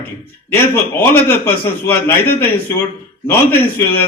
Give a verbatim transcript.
Therefore, all other persons who are neither the insured nor the insurer